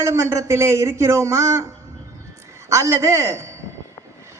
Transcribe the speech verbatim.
நாடாளுமன்றத்திலே இருக்கிறோமா அல்லது